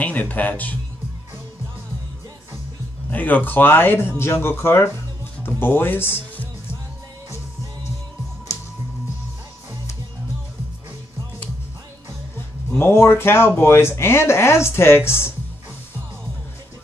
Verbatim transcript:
painted patch. There you go, Clyde, Jungle Carp, the boys. More Cowboys and Aztecs.